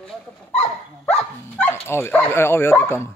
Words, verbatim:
आ आ आ काम